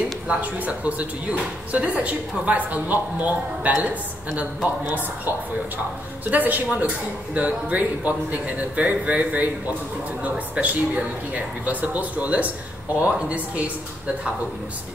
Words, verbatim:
large wheels are closer to you. So this actually provides a lot more balance and a lot more support for your child. So that's actually one of the, cool, the very important thing, and a very, very, very important thing to know, especially if we are looking at reversible strollers, or in this case, the Tabo Innosphere.